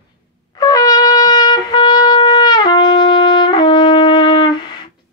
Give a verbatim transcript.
(no speech)